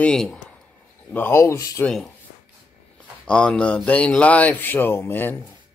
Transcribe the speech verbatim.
stream, the whole stream on the Dane Live show, man.